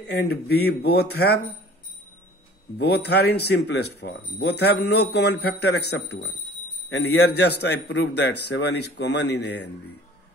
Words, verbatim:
and B both have, both are in simplest form. Both have no common factor except one. And here just I proved that seven is common in A and B.